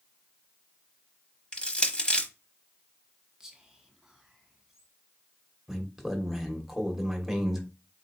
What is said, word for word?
My blood ran cold in my veins.